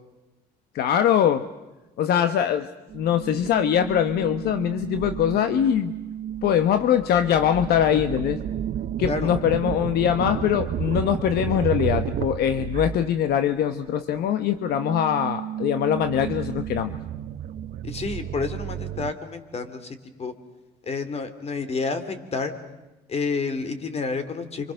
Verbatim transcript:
Claro, o sea, sa- no sé si sabías, pero a mí me gusta también ese tipo de cosas y podemos aprovechar, ya vamos a estar ahí, ¿entendés? Que nos Claro, perdemos un día más, pero no nos perdemos en realidad, tipo, es nuestro itinerario que nosotros hacemos y exploramos a, digamos, la manera que nosotros queramos. y sí, por eso nomás te estaba comentando, así tipo, eh, no, no iría a afectar el itinerario con los chicos.